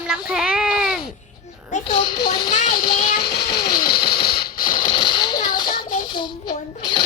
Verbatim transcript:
ลังแค้นไปสุ่มผลได้แล้วนี่เราต้องไปสุ่มผล